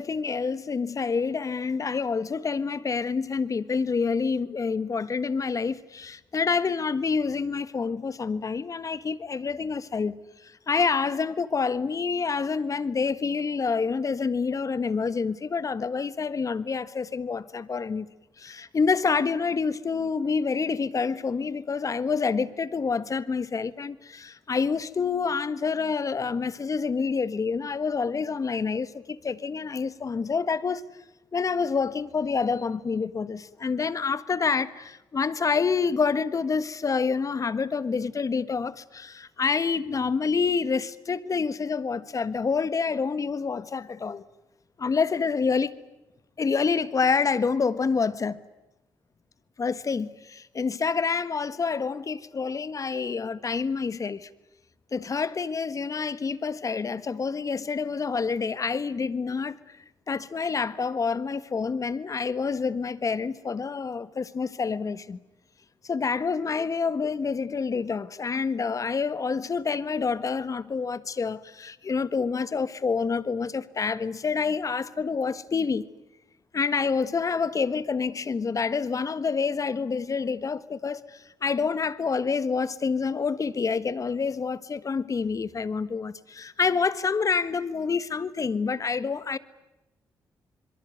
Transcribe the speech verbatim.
Everything else inside. And I also tell my parents and people really uh, important in my life that I will not be using my phone for some time, and I keep everything aside. I ask them to call me as and when they feel uh, you know there's a need or an emergency, but otherwise I will not be accessing WhatsApp or anything. In the start, you know it used to be very difficult for me because I was addicted to WhatsApp myself, and I used to answer uh, uh, messages immediately. You know, I was always online. I used to keep checking and I used to answer. That was when I was working for the other company before this. And then after that, once I got into this, uh, you know, habit of digital detox, I normally restrict the usage of WhatsApp. The whole day I don't use WhatsApp at all. Unless it is really, really required, I don't open WhatsApp. First thing, Instagram also I don't keep scrolling. I uh, time myself. The third thing is, you know, I keep aside. I'm supposing yesterday was a holiday. I did not touch my laptop or my phone when I was with my parents for the Christmas celebration. So that was my way of doing digital detox. And uh, I also tell my daughter not to watch, uh, you know, too much of phone or too much of tab. Instead, I ask her to watch T V. And I also have a cable connection, so that is one of the ways I do digital detox, because I don't have to always watch things on O T T. I can always watch it on T V if I want to watch. I watch some random movie, something, but I don't. I